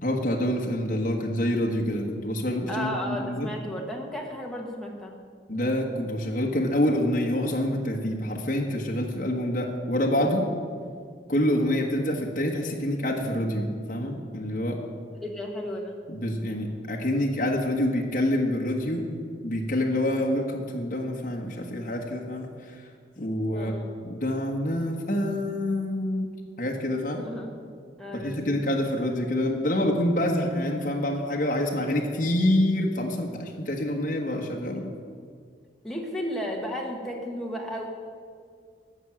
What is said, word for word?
اه بتاع دولة اف ام ده اللي هو كان زي راديو كده، كنت بسمع كنت اه بشتغل اه ده ده. سمعته برضه، ممكن اخر حاجه برضه سمعتها. ده كنت بشغله، كان اول اغنيه هو اصلا عامل بالترتيب حرفيا، انت شغلت الالبوم ده ورا بعضه، كل اغنيه بتبدا في التانية تحس كأنك قاعده في الراديو، فاهمه اللي هو ايه ده حلو ده. بز... يعني اكنك قاعده في الراديو، بيتكلم بالراديو، بيتكلم اللي هو ويلكم تو داون فاهم، مش عارف ايه الحاجات كده فاهم، و اه داون فاهم، حاجات كده فاهم. فتحس ايوه. كأنك قاعده في الراديو كده، ده لما بكون بقى زهقان فاهم، بعمل حاجه وعايز اسمع اغاني كتير بتاع مثلا بتاع عشرين تلاتين اغنيه بشغله. ليك في ال- بقى التكنو بقى